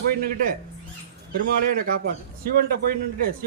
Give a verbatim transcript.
போய் நின்றுக்கிட்டு பெருமாளே என்னை காப்பாற்று, சிவன்கிட்ட போய் நின்றுட்டு